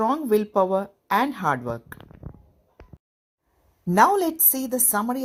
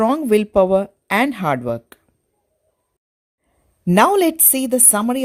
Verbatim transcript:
strong willpower and hard work. Now let's see the summary